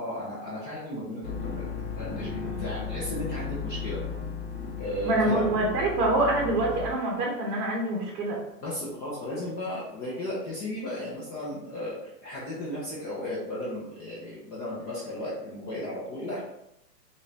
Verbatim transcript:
آه، أنا أنا فاهم إن ما أنتش بت بتحس إن أنت عندك مشكلة ما آآ أنا ف م معترفة أهو، أنا دلوقتي أنا معترفة إن أنا عندي مشكلة. بس يبقى خلاص فلازم بقى زي كده تسيبي بقى يعني مثلًا آآ حددي لنفسِك أوقات بدل م يعني بدل ما أنتِ ماسكة الوقت الموبايل على طول لأ.